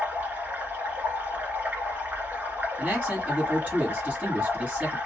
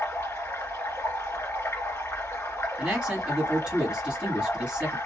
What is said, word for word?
An accent of the Portuguese distinguished this second